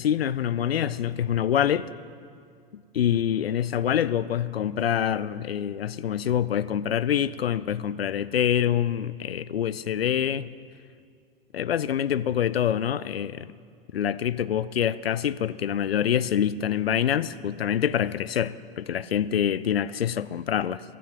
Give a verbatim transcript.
sí no es una moneda, sino que es una wallet. Y en esa wallet vos podés comprar, eh, así como decís, vos podés comprar Bitcoin, podés comprar Ethereum, eh, U S D, eh, básicamente un poco de todo, ¿no? Eh, la cripto que vos quieras casi, porque la mayoría se listan en Binance justamente para crecer, porque la gente tiene acceso a comprarlas.